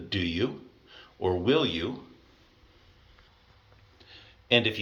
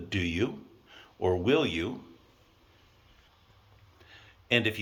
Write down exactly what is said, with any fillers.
Do you or will you? And if you